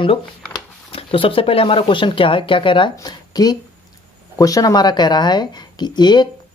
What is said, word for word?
हम लोग। तो सबसे पहले हमारा क्वेश्चन क्या है, क्या कह रहा है कि क्वेश्चन हमारा कह रहा है कि एक